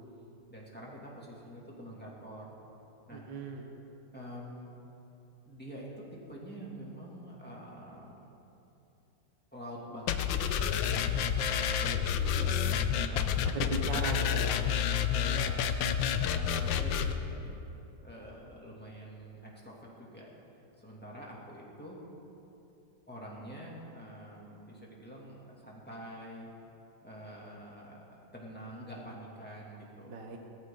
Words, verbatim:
dan sekarang kita posisinya tuh teman kantor. Nah, Mhm. mmm, dia itu tipenya yang memang, eee, laut banget Berbicara gitu ya? Iya, eee, dia tuh, eee, lumayan ekstrovert juga. Sementara aku itu orangnya, eee, bisa dibilang santai, eee, tenang, nggak panikan gitu. Baik.